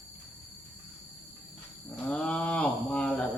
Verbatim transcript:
อ้าวมาแล้ว